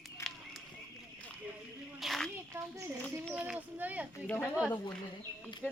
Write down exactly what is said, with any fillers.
मी एक काम करेल, बसून जाऊया.